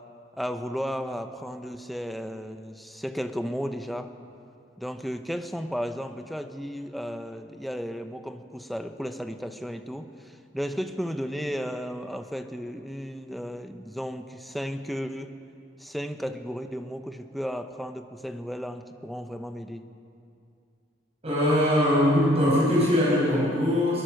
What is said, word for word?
à vouloir apprendre ces, euh, ces quelques mots déjà. Donc, euh, quels sont, par exemple, tu as dit, euh, il y a les, les mots comme pour, ça, pour les salutations et tout. Donc, est-ce que tu peux me donner, euh, en fait, une, euh, disons, cinq, cinq catégories de mots que je peux apprendre pour cette nouvelle langue qui pourront vraiment m'aider? Euh, oui, bah, vu que je suis allé au Congo,